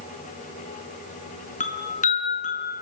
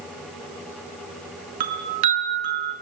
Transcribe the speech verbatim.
(no speech)